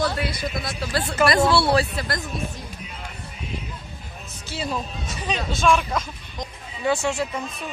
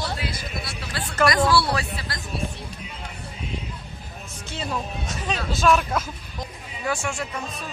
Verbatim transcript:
Молодий, що то на то, без, без волосся, без вусів. Скинув. Жарко. Льоша вже танцює.